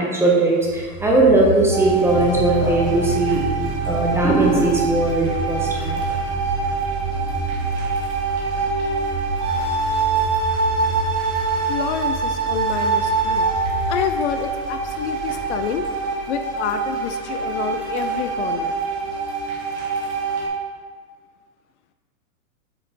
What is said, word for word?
actual pets. I would love to see Florence one day to see uh, Da Vinci's world firsthand. Florence is on my list too. I have heard it's absolutely stunning with art and history around every corner.